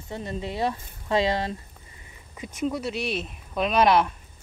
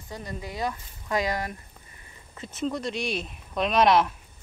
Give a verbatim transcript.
썼는데요. 과연 그 친구들이 얼마나